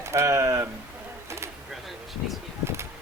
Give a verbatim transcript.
Um, Congratulations.